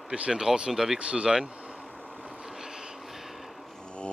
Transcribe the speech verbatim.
bisschen draußen unterwegs zu sein.